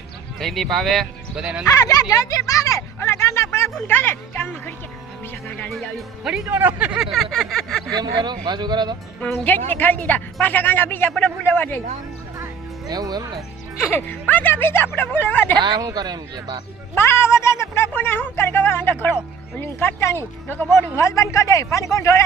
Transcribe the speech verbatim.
જયદીપ આવે બધાને અંદર આ જયદીપ આવે ઓલા ગાંડા પડા ફૂન કાલે કામમાં ખડી કે બીજા ગાંડા લઈ આવી ફરી દોરો કેમ કરો બાજુ કરો તો ગેટ ને ખાલી દીધા પાછા ગાંડા બીજા પડા ફૂન લેવા જઈ એવું એમ ને પાછા બીજા પડા ફૂન લેવા દે આ શું કરે એમ કે બા બા વડાને પ્રભુને શું કરે ગવા અંદર ઘરો અને કાટવાની નકો બોડી હસબન્ડ કડે પાણી કોણ ઢોળે